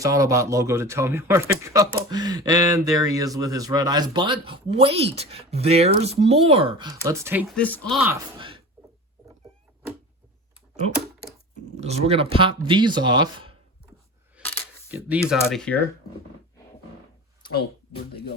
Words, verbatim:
It's all about Logo to tell me where to go. And there he is with his red eyes. But wait, there's more. Let's take this off. Oh, because we're going to pop these off. Get these out of here. Oh, where'd they go?